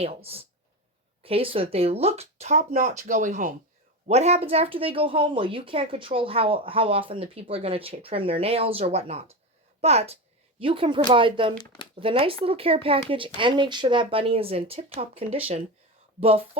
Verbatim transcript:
nails. Okay, so that they look top-notch going home. What happens after they go home? Well, you can't control how, how often the people are going to ch- trim their nails or whatnot. But you can provide them with a nice little care package and make sure that bunny is in tip-top condition before